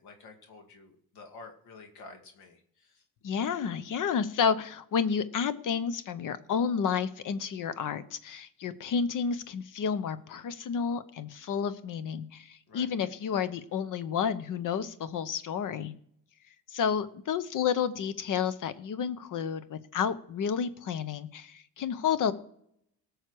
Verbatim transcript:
Like I told you, the art really guides me. Yeah, yeah. So when you add things from your own life into your art, your paintings can feel more personal and full of meaning, Right. even if you are the only one who knows the whole story. So, those little details that you include without really planning can hold a